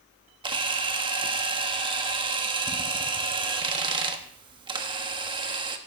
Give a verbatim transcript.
(no speech)